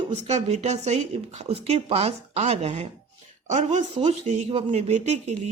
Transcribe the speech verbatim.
उसका बेटा सही उसके पास आ रहा है और वो सोच रही है कि वो अपने बेटे के लिए